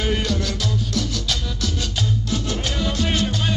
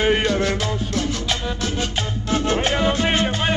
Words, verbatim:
arenosa.